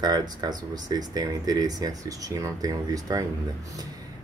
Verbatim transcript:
cards, caso vocês tenham interesse em assistir e não tenham visto ainda.